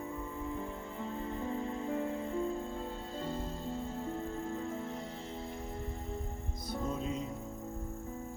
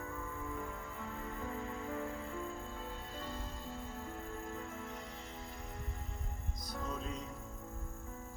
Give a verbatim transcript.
소리